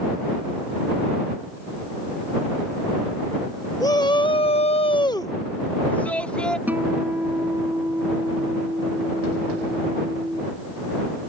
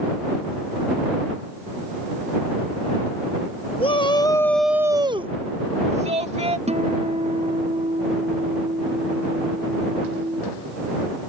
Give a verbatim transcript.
Woo! So good.